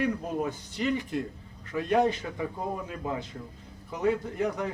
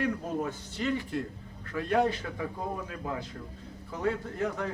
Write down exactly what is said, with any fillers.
Було стільки, що я ще такого не бачив. Коли я